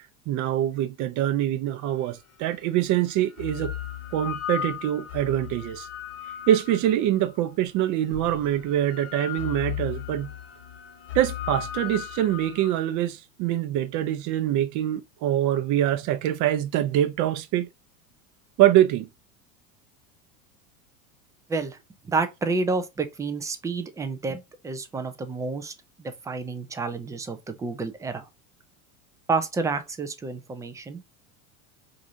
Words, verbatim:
Now, with the done within hours, that efficiency is a competitive advantages, especially in the professional environment where the timing matters. But does faster decision making always means better decision making, or we are sacrifice the depth of speed? What do you think? Well, that trade off between speed and depth is one of the most defining challenges of the Google era. Faster access to information,